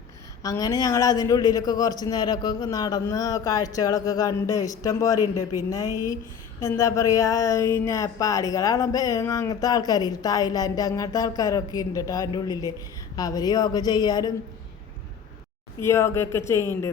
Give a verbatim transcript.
അങ്ങനെ ഞങ്ങൾ അതിൻ്റെ ഉള്ളിലൊക്കെ കുറച്ച് നേരമൊക്കെ നടന്ന് കാഴ്ചകളൊക്കെ കണ്ട് ഇഷ്ടം പോലെ ഉണ്ട്. പിന്നെ ഈ എന്താ പറയുക, ഈ നേപ്പാളികളാണ് അങ്ങനത്തെ ആൾക്കാർ, തായ്ലാൻഡ് അങ്ങനത്തെ ആൾക്കാരൊക്കെ ഉണ്ട് കേട്ടോ അതിൻ്റെ ഉള്ളിൽ. അവർ യോഗ ചെയ്യാനും യോഗയൊക്കെ ചെയ്യുന്നുണ്ട്.